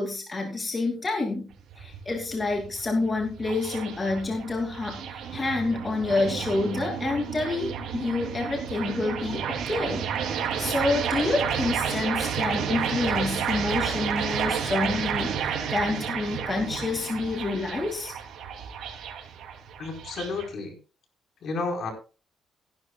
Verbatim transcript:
at the same time. It's like someone placing a gentle ha- hand on your shoulder and telling you everything will be okay. So, do you think scents can influence emotion more strongly than we consciously realize? Absolutely. You know, uh,